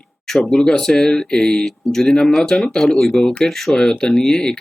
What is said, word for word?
সবগুলো গাছের এই যদি নাম না জানো তাহলে অভিভাবকের সহায়তা নিয়ে